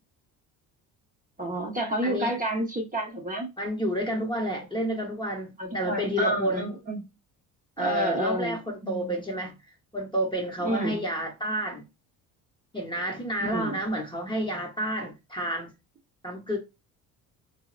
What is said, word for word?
อ๋อแต่เขาออันนี้ยู่ใกล้กันชิดกันถูกไหมมันอยู่ด้วยกันทุกวันแหละเล่นด้วยกันทุกวันเอาทุกวันแต่มันเป็นทีอ่าละคนอืมอืมเอ่อเออเออรอบแรกคนโตเป็นใช่ไหมคนโตเป็นเขาอืมก็ให้ยาต้านเห็นนะที่น้าอืมเล่านะเหมือนเขาให้ยาต้านทานน้ำกึก